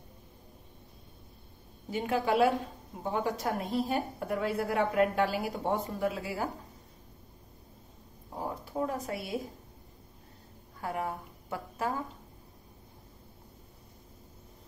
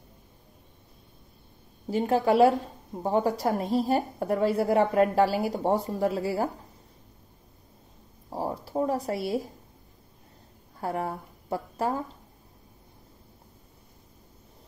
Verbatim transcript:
जिनका कलर बहुत अच्छा नहीं है, अदरवाइज अगर आप रेड डालेंगे तो बहुत सुंदर लगेगा। और थोड़ा सा ये हरा पत्ता,